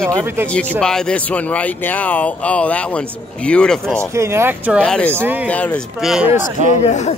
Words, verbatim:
You no, can, you can buy this one right now. Oh, that one's beautiful. Chris King Actor on that the is, scene. That is big. Chris King Actor.